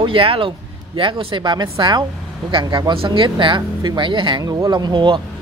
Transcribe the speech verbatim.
giá luôn. Giá của xe ba mét sáu của cần carbon sáng ít nè, phiên bản giới hạn của Long Hua